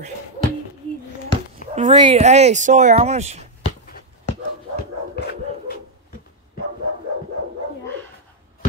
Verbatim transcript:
Reed, hey Sawyer, I want to. Sh